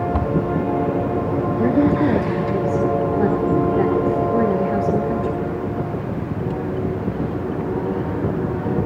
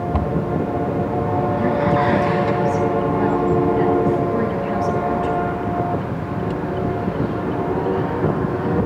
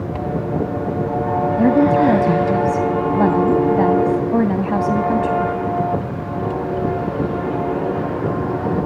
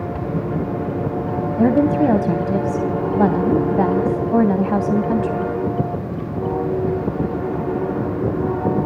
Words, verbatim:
Urban contractors, plumbing, baths, or another house in the country.